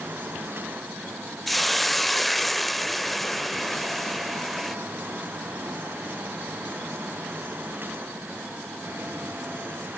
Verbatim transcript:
(no speech)